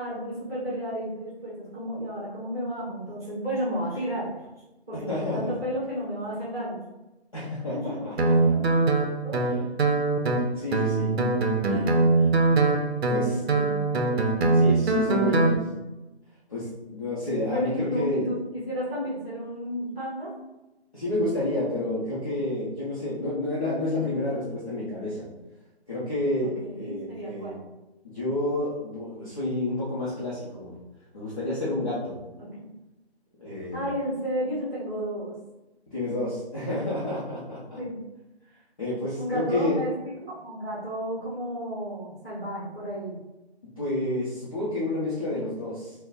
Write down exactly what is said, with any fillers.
súper delgadito y después es como, ¿y ahora cómo me bajo? Entonces, bueno, me voy a tirar, porque tengo tanto pelo que no me va a hacer daño. Sí, sí. Pues, sí, sí, son buenos. Pues, no sé, a mí creo que... ¿Tú quisieras también ser un panda? Sí me gustaría, pero creo que, yo no sé, no, no, era- no es la primera respuesta en mi cabeza. Creo Ok, que eh, ¿sería cuál? eh, yo bu- soy un poco más clásico. Me gustaría ser un gato. Ok. Eh, Ay, en serio, yo tengo dos. Tienes dos. Sí. Eh, pues Un creo gato que, doméstico, un gato como salvaje por ahí. pues supongo que una mezcla de los dos.